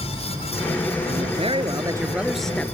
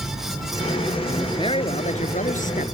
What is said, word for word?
Very well, that's your brother's step.